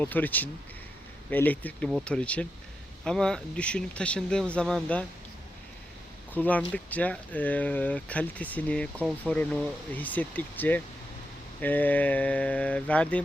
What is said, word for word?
motor için ve elektrikli motor için. Ama düşünüp taşındığım zaman da kullandıkça e, kalitesini, konforunu hissettikçe e, verdiğim